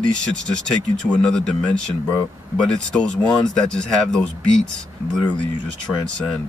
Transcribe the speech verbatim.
These shits just take you to another dimension, bro. But it's those ones that just have those beats. Literally, you just transcend.